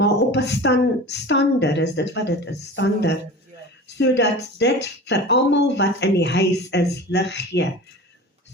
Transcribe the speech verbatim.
maar op 'n stand, stander is dit wat dit is, stander, sodat dit vir almal wat in die huis is lig gee.